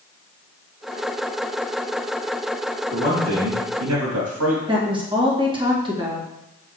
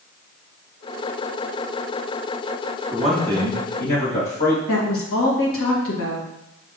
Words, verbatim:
For one thing, he never got frightened. That was all they talked about.